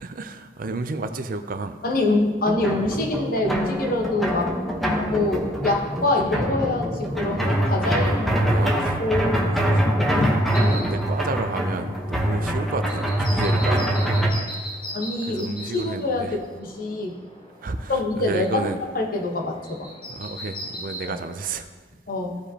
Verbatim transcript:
아니 음식 맞지 새우깡. 아니 음, 아니 음식인데 음식이라도 막뭐 약과 이런 거 해야지 그런 과자를 근데 과자로 하면 너무 쉬울 것 같아서 주제를 아니 음식을 해야 돼 음식. 그럼 이제 야, 내가 이거는... 생각할 때 너가 맞춰봐. 아, 오케이 이번엔 내가 잘못했어. 어.